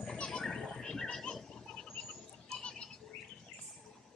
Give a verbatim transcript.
(no speech)